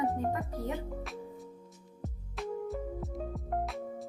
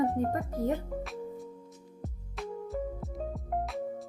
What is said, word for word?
папір.